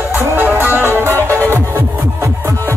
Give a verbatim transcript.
(no speech)